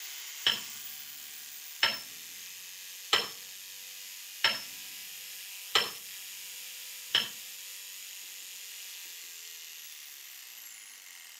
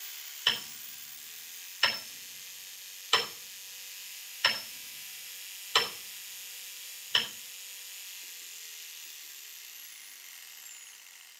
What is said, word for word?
(no speech)